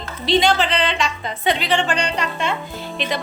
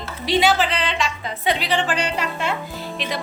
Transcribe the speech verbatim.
बिना बटाटा टाकता सर्वीकडे बटाटा टाकता इथं